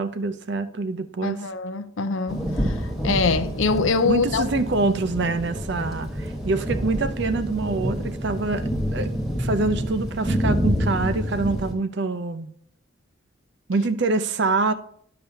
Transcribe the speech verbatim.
o que deu certo ali depois. Aham, aham. É, eu, eu Muitos não. desencontros, né, nessa. E eu fiquei com muita pena de uma outra que tava eh, fazendo de tudo pra ficar com o cara e o cara não tava muito, muito interessado.